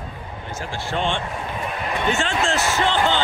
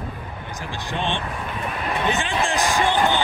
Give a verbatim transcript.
He's had the shot. He's had the shot!